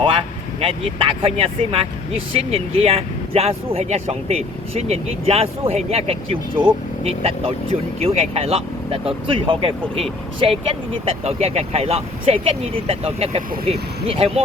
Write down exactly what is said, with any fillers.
啊，俺你打开你心嘛，你信任佢啊，耶穌係你上帝，信任佢，耶穌係你嘅救主，你得到永久嘅快樂，得到最好嘅福氣，誰跟你得到嘅快樂，誰跟你得到嘅福氣，你係冇。